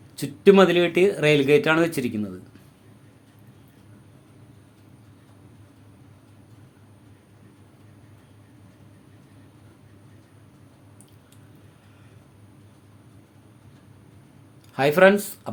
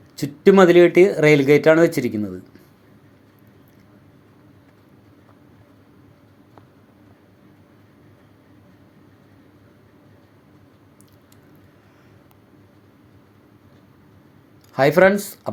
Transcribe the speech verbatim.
ചുറ്റുമതിൽ കെട്ടി റെയിൽ ഗേറ്റാണ് വെച്ചിരിക്കുന്നത്. Hi friends.